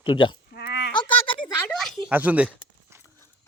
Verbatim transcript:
तुझ्या असून दे